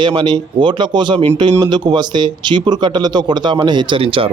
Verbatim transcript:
చేయమని, ఓట్ల కోసం ఇంటి ముందుకు వస్తే చీపురు కట్టలతో కొడతామని హెచ్చరించారు.